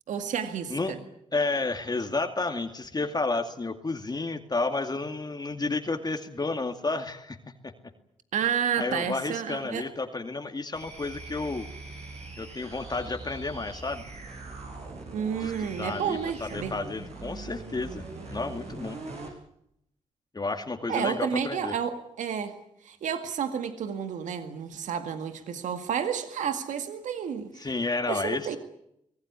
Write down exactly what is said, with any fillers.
Ou se arrisca? Não é, exatamente isso que eu ia falar, assim, eu cozinho e tal, mas eu não não diria que eu tenho esse dom não, sabe. Ah, Aí tá, eu vou essa arriscando ali, tô é aprendendo, ma isso é uma coisa que eu eu tenho vontade de aprender mais, sabe. De hum, é estudar ali bom, pra né, saber saber. fazer, com certeza. Não, muito bom. Eu acho uma coisa É, eu legal pra também é aprender. o é. E a opção também que todo mundo, né, num sábado à noite o pessoal faz é churrasco, esse não tem Sim, é, não, esse não esse tem